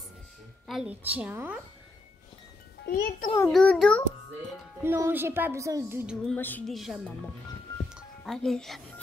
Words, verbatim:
Allez, tiens. Il est ton doudou? Non, j'ai pas besoin de doudou. Moi, je suis déjà maman. Allez.